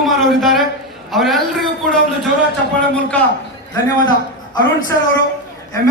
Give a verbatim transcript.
ಕುಮಾರ್ ಅವರಿದ್ದಾರೆ, ಅವರೆಲ್ಲರಿಗೂ ಕೂಡ ಒಂದು ಜೋರ ಚಪ್ಪಾಳೆ ಮೂಲಕ ಧನ್ಯವಾದ. ಅರುಣ್ ಸರ್ ಅವರು